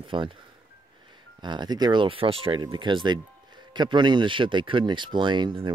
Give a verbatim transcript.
fun. Uh, I think they were a little frustrated because they kept running into shit they couldn't explain, and they